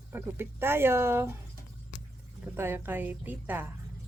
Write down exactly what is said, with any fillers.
Pagupit tayo. Ito tayo kay tita.